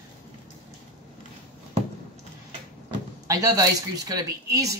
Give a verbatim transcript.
I know the ice cream's going to be easy